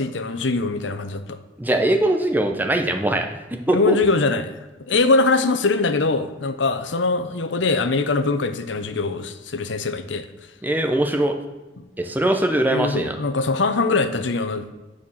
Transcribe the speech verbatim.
ついての授業みたいな感じだった。じゃあ英語の授業じゃないじゃん、もはや。英語の授業じゃない。英語の話もするんだけど、なんかその横でアメリカの文化についての授業をする先生がいて。えー、面白い。え、それはそれで羨ましいな。なんかそう半々ぐらいやった授業の